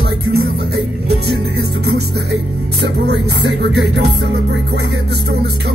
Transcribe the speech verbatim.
like you never ate. Agenda is to push the hate, separate and segregate. Don't celebrate quite yet, the storm is coming.